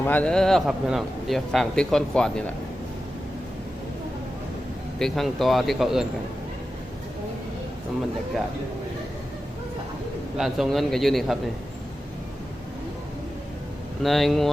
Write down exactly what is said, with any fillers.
มาเด้อครับพี่น้องเดี๋ยวสั่งตึกคอนคอร์ดนี่แหละตึกข้างตัวที่เขาเอื้อนกันบรรยากาศร้านส่งเงินก็อยู่นี่ครับนี่นายงัว